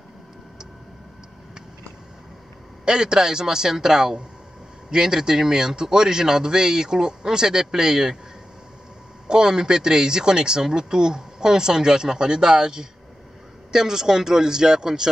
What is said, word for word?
Ele traz uma central de entretenimento original do veículo, um C D player com M P três e conexão Bluetooth, com som de ótima qualidade. Temos os controles de ar-condicionado